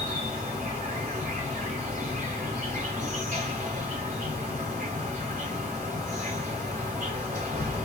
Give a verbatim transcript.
(no speech)